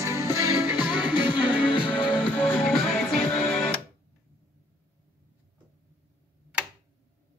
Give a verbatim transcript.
(no speech)